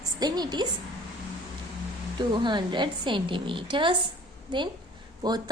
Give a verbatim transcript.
then it is two hundred centimeters. Then both